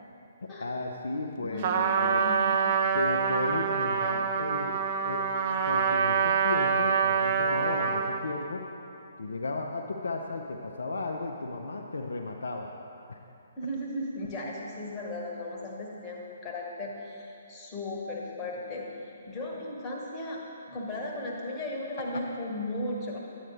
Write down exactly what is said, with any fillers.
Ah, sí, pues. Tú llegabas a tu casa y te pasaba algo y tu mamá te remataba. Ya, eso sí es verdad, las mamás antes tenían un carácter súper fuerte. Yo, mi infancia, comparada con la tuya, yo creo que la mía fue mucho